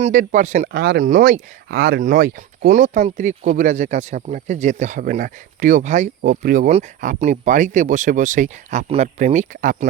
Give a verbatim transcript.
Hundred percent আর নয় আর নয় কোনো তান্ত্রিক কবিরাজের কাছে আপনাকে যেতে হবে না। প্রিয় ভাই ও প্রিয় বোন, আপনি বাড়িতে বসে বসেই আপনার প্রেমিক আপনার